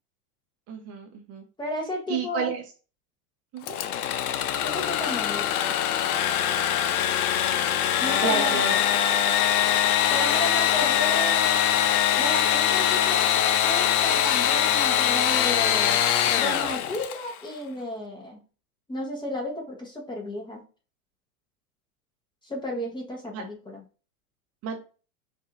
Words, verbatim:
Ujú, ujú. Pero ese ¿Y cuál tipo es? Ujú. ese tipo me gusta. La verdad. Pero mira, no sé, yo las ese tipo puede ser también material de de neopreno y de no sé si la viste porque es súper vieja, súper viejita esa Ma película.